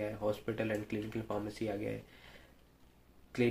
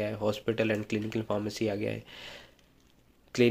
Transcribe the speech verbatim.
है, hospital and clinical pharmacy आ गया है।